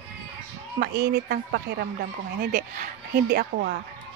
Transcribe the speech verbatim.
mainit ang pakiramdam ko ngayon. Hindi, hindi ako ah.